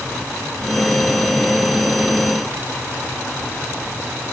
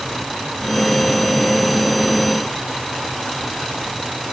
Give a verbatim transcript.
(no speech)